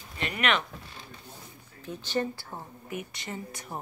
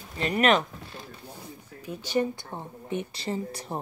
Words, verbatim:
No, no. Be gentle. Be gentle.